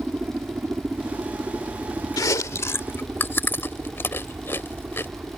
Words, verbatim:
(no speech)